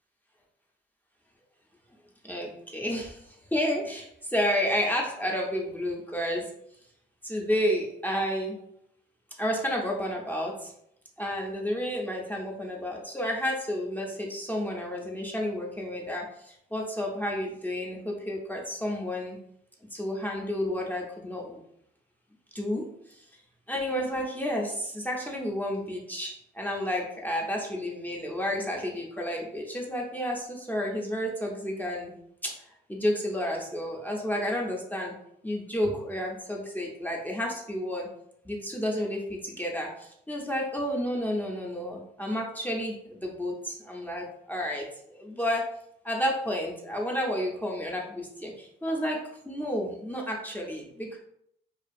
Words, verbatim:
Okay. Sorry, I asked out of the blue because today I I was kind of up and about, and during my time up and about, so I had to message someone I was initially working with. Uh, What's up? How you doing? Hope you got someone to handle what I could not do. And he was like, "Yes, it's actually with one beach." And I'm like, uh, "That's really mean. Where exactly do you call it beach?" She's like, "Yeah, so sorry. He's very toxic and he jokes a lot as well." I was like, "I don't understand. You joke or I'm toxic. Like, it has to be one. The two doesn't really fit together." He was like, "Oh, no, no, no, no, no. I'm actually the boat." I'm like, "All right." But at that point, I wonder what you call me on that people's team. He was like, "No, not actually.